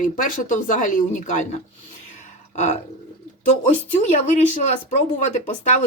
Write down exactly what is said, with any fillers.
І перше, то взагалі унікально. То ось цю я вирішила спробувати поставити